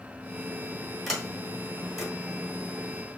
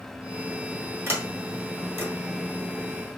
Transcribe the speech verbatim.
(no speech)